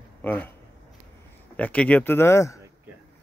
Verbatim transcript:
어. 얇게 기업뜯어.